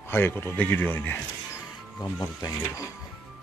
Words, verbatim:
早いことできるようにね、頑張りたいんやけど。